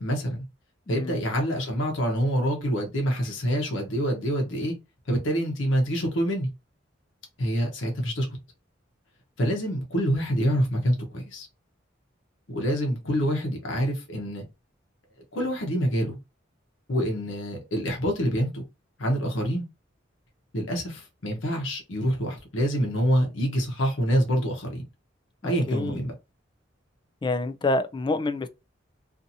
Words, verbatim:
مثلًا، فيبدأ إمم. يعلّق شماعته على إن هو راجل وقد إيه ما حاسسهاش وقد إيه، وقد إيه، وقد إيه، فبالتالي أنتِ ما تجيش تطلبي منّي، هي ساعتها مش هتسكت. فلازم كل واحد يعرف مكانته كويس، ولازم كل واحد يبقى عارف إن كل واحد ليه مجاله، وإن الإحباط اللي بينتج عن الآخرين للأسف ما ينفعش يروح لوحده، لازم إن هو ييجي يصحّحه ناس برضه آخرين، أيًا كانوا هُم مين أوكي. بقى. يعني أنت مؤمن